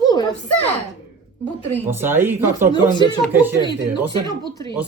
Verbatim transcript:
Все. Butrīti. O saí, как то кончик кешефте. Ну, все бутрīti.